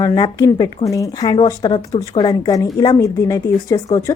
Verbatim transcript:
Napkin పెట్టుకొని hand wash తర్వాత తుడుచుకోవడానికి కానీ ఇలా మీరు దీన్ని అయితే యూస్ చేసుకోవచ్చు.